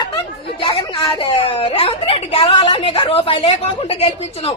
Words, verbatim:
జగన్ రేవంత్ రెడ్డి గెలవాలని రూపాయి లేకోకుండా గెలిపించినావు.